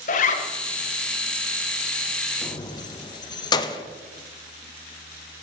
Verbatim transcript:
(no speech)